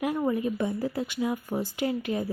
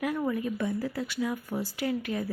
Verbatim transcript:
ನಾನು ಒಳಗೆ ಬಂದ ತಕ್ಷಣ ಫಸ್ಟ್ ಎಂಟ್ರಿ ಅದು